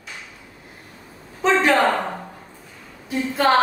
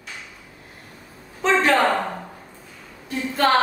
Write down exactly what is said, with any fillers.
pedang di